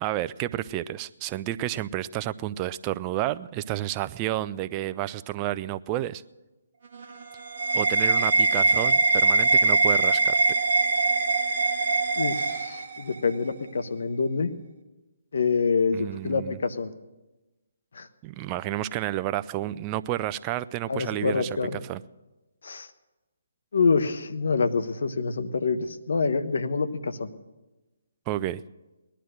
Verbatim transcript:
A ver, ¿qué prefieres? ¿Sentir que siempre estás a punto de estornudar? ¿Esta sensación de que vas a estornudar y no puedes? ¿O tener una picazón permanente que no puedes rascarte? Uf, depende de la picazón en dónde. Eh, yo creo que la Mm, picazón. imaginemos que en el brazo un- no puedes rascarte, no A ver puedes si puedo aliviar esa rascarme. picazón. Uy, no, las dos sensaciones son terribles. No, deja- dejemos la picazón. Ok.